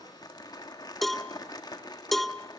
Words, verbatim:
(no speech)